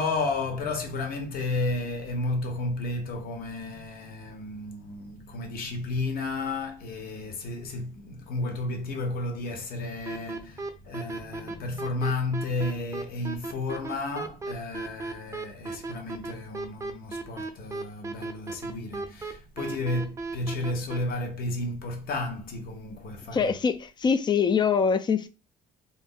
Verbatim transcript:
Oh, però sicuramente è molto completo come, come disciplina e se, se comunque il tuo obiettivo è quello di essere eh, performante e in forma, eh, è sicuramente uno, uno sport eh, bello da seguire. Poi ti deve piacere sollevare pesi importanti, comunque Cioè, fare... sì, sì, sì, io sì,